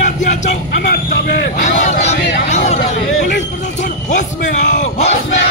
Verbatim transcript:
दिया जाओ, अमर दावे, पुलिस प्रशासन होश में आओ।